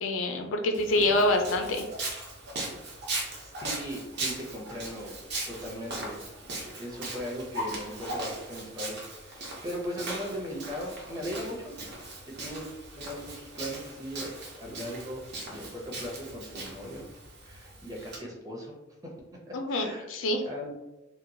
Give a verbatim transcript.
eh, porque sí se lleva bastante. Sí, sí, te comprendo totalmente. Eso fue algo que me gustó trabajar con mis padres. Pero pues al menos de mexicano, me alegra mucho que tienes unos planes así a largo y a corto plazo con tu novio y ya casi esposo. Ujú, sí. Ah,